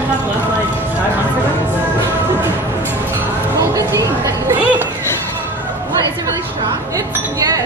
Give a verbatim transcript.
Left like five months ago. Well, the thing that you what is it really strong? It's yeah.